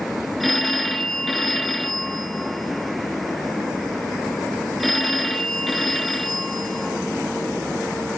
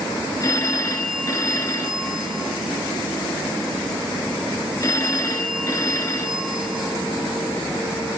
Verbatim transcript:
(no speech)